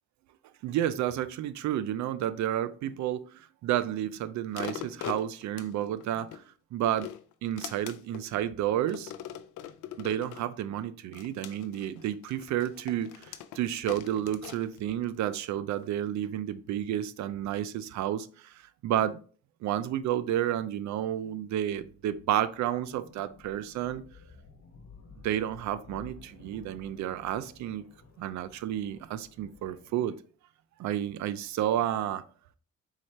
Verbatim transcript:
Yes, that's actually true. You know that there are people that lives at the nicest house here in Bogota, but inside inside doors they don't have the money to eat. I mean, they, they prefer to to show the luxury things that show that they live in the biggest and nicest house, but once we go there and you know the the backgrounds of that person, they don't have money to eat. I mean, they are asking and actually asking for food. I I saw a